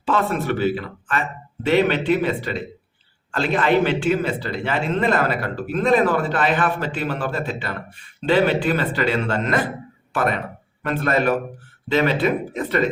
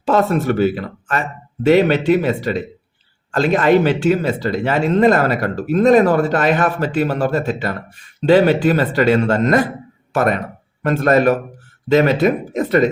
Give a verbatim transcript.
Past ടെൻസിൽ ഉപയോഗിക്കണം. ദേ met him yesterday അല്ലെങ്കിൽ I met him yesterday. ഞാൻ ഇന്നലെ അവനെ കണ്ടു. ഇന്നലെ എന്ന് പറഞ്ഞിട്ട് ഐ ഹാവ് മെറ്റ് ഹിം എന്ന് പറഞ്ഞാൽ തെറ്റാണ്. ദേ മെറ്റ് ഹിം യെസ്റ്റർഡേ എന്ന് തന്നെ പറയണം. മനസ്സിലായല്ലോ? ദേ മെറ്റ് ഹിം യെസ്റ്റർഡേ.